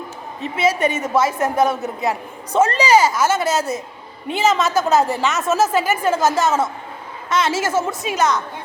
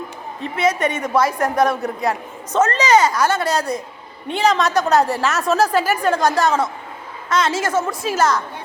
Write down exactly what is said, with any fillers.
இப்பயே தெரியுது பாய்ஸ் எந்த அளவுக்கு இருக்கியான்னு. சொல்லு, அதெல்லாம் கிடையாது. நீலாம் மாற்றக்கூடாது. நான் சொன்ன சென்டென்ஸ் எனக்கு வந்து ஆகணும். ஆ நீங்கள் சொ முடிச்சிட்டிங்களா?